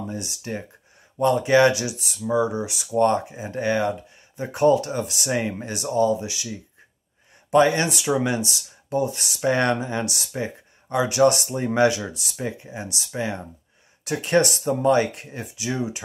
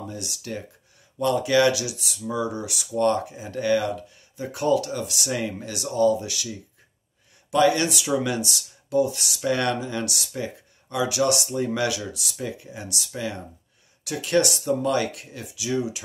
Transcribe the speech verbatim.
is Dick, while gadgets murder, squawk, and add, the cult of same is all the chic. By instruments, both span and spick are justly measured spick and span. To kiss the mic if Jew